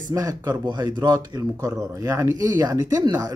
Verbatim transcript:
اسمها الكربوهيدرات المكررة. يعني ايه؟ يعني تمنع